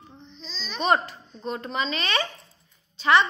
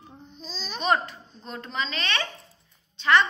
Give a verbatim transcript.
Goat, goat মানে ছাগল।